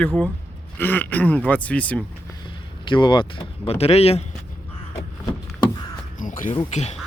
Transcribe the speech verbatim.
його. двадцять вісім кіловат батарея. Мокрі руки.